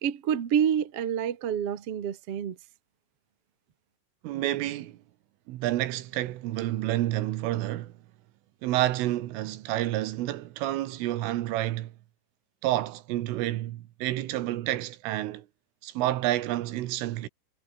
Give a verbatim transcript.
It could be uh, like a losing the sense. Maybe the next tech will blend them further. Imagine a stylus that turns your handwrite thoughts into a editable text and smart diagrams instantly.